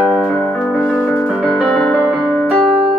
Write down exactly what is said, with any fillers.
(no speech)